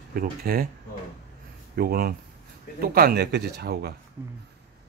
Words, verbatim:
이렇게. 어. 요거는 똑같네, 그지? 좌우가. 음.